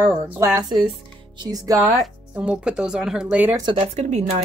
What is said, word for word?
or glasses she's got, and we'll put those on her later. So that's going to be nice.